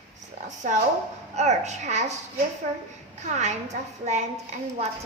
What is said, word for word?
So, Earth has different kinds of land and water.